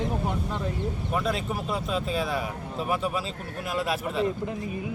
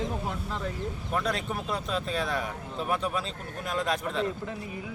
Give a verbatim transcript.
కొంటున్నారు ఎక్కువ ముక్కలు వస్తాయి కదా, తుఫాన్ తుఫాన్కి కొన్ని కొన్ని అలా దాచిపెడతారు.